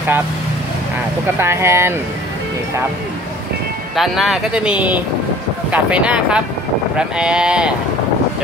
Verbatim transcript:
ครับตุ๊กตาแฮนด์นี่ครับด้านหน้าก็จะมีกาดไฟหน้าครับแรมแอร์